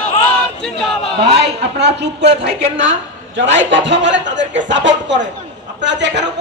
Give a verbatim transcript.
ভাই আপনারা চুপ করে থাকেন না, যারাই কথা বলে তাদেরকে সাপোর্ট করেন। আপনারা যেখানে